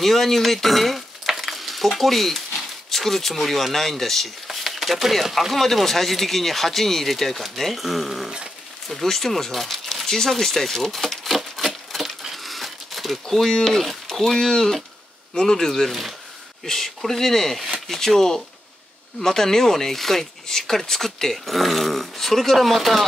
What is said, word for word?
庭に植えてねぽっこり作るつもりはないんだし、やっぱりあくまでも最終的に鉢に入れたいからね、うん、どうしてもさ小さくしたいでしょ。これこういうこういうもので植えるの。よし、これでね一応また根をね一回しっかり作って、うん、それからまた